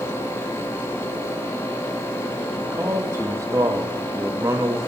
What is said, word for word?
Call to install the Renault